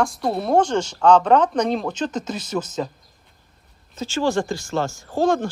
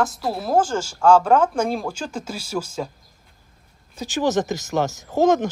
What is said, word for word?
На стул можешь, а обратно не можешь. Что ты трясешься? Ты чего затряслась? Холодно?